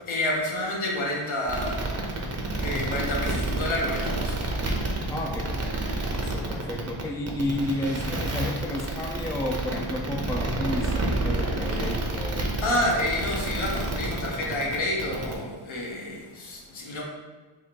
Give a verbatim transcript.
Eh, aproximadamente cuarenta, eh, cuarenta pesos, un dólar, cuarenta pesos. Ah, ok. Perfecto. Okay. Y, y este, ¿sabes cambio, por ejemplo, como para un instante de crédito? Ah, eh, no, si vas con tarjeta de crédito, eh, si no.